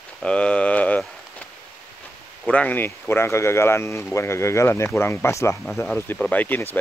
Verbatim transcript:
uh, kurang nih, kurang kegagalan, bukan kegagalan ya, kurang pas lah, masa harus diperbaiki nih sebaiknya.